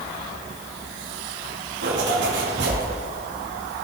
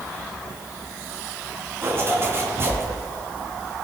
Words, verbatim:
(no speech)